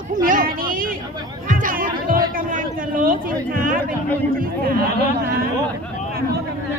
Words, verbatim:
ขณะนี้โดยกำลังจะโลสินค้าเป็นคนที่สามนะคะ